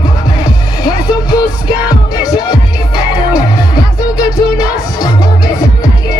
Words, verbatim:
Hay son buscados, me son like it's better. Haz un que tú nos, un beso like it.